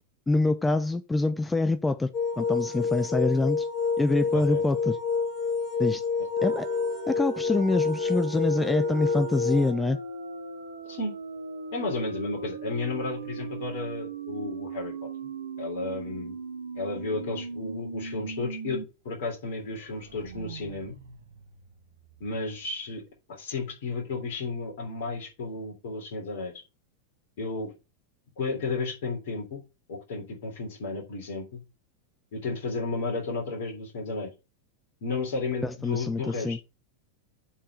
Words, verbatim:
No meu caso, por exemplo, foi Harry Potter. Quando estamos assim a falar em sagas grandes, eu virei para Harry Potter. Isto, é, é, acaba por ser o mesmo. O Senhor dos Anéis é, é também fantasia, não é? Sim. É mais ou menos a mesma coisa. A minha namorada, por exemplo, adora o, o Harry Potter. Ela, ela viu aqueles, os filmes todos. Eu, por acaso, também vi os filmes todos no cinema. Mas pá, sempre tive aquele bichinho a mais pelo, pelo Senhor dos Anéis. Eu, cada vez que tenho tempo, ou que tenho tipo um fim de semana, por exemplo, eu tento fazer uma maratona outra vez do Senhor dos Anéis. Não necessariamente do, do resto. Assim.